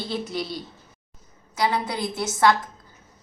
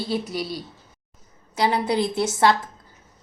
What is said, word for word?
घेतलेली. त्यानंतर इथे सात